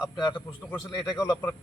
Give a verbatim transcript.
আপনি একটা প্রশ্ন করেছেন, এটাকে হলো আপনার